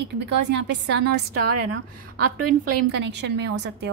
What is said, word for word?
Because यहाँ पे सन और स्टार है ना, आप ट्विन फ्लेम कनेक्शन में हो सकते हो।